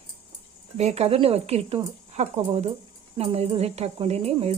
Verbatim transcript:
ಬೇಕಾದರೂ ನೀವು ಅಕ್ಕಿ ಹಿಟ್ಟು ಹಾಕ್ಕೋಬೋದು. ನಮ್ಮ ಇದು ಹಿಟ್ಟು ಹಾಕ್ಕೊಂಡೀನಿ.